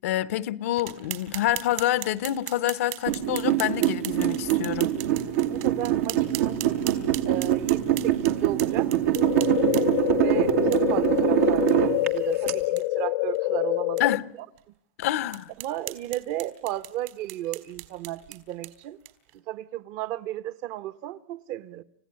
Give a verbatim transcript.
Ee, peki bu her pazar dedin. Bu pazar saat kaçta olacak? Ben de gelip izlemek istiyorum. Bu pazar maçımız e, yedi sekizde olacak ve çok fazla taraftar var. Tabii ki bir traktör kadar olamaz ama yine de fazla geliyor insanlar izlemek için. Tabii ki bunlardan biri de sen olursan çok sevinirim.